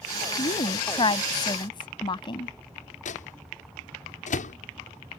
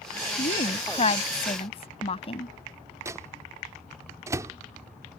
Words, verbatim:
You, cried the servants, mocking.